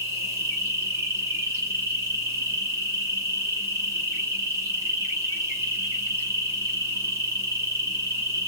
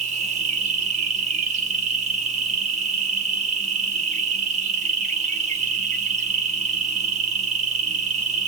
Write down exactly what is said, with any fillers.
(no speech)